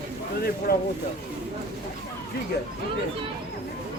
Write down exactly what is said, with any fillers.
To nie por la bota. Figa,